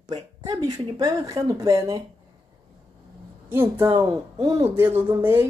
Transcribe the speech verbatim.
Bem, é bicho de pé, vai ficar no pé, né? Então, um no dedo do meio